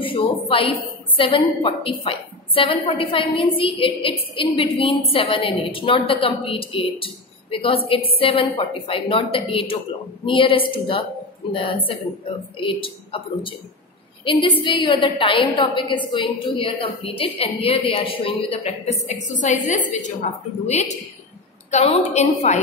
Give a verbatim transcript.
show five, seven forty-five. seven forty-five means see, it, it's in between seven and eight, not the complete eight, because it's seven forty-five, not the eight o'clock, nearest to the, the seven, uh, eight approaching. In this way, your the time topic is going to here completed, and here they are showing you the practice exercises which you have to do it. Count in five.